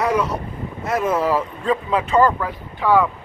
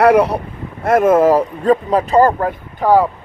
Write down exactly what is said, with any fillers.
I had a, I had a rip in my tarp right at the top,